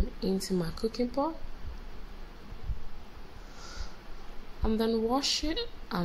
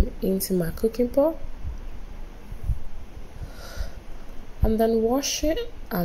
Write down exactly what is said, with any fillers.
into my cooking pot and then wash it and